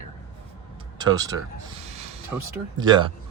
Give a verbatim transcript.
Toaster. Toaster? Yeah.